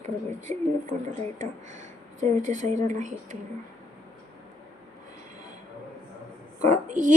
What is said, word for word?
Aproveché cuando ahorita saya baca saya dah lahir tu.